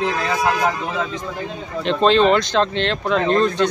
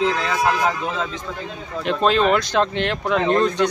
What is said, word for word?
नया साल का दो हजार बीस पच्चीस कोई ओल्ड स्टॉक नहीं है, पूरा न्यू